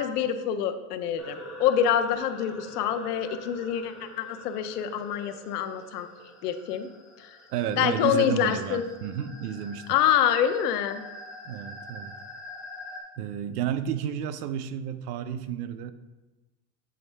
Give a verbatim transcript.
Beautiful'u öneririm. O biraz daha duygusal ve İkinci Dünya Savaşı Almanya'sını anlatan bir film. Evet, belki evet, onu izlersin. Hı hı, izlemiştim. Aa, öyle mi? Evet, evet. Ee, genellikle İkinci Dünya Savaşı ve tarihi filmleri de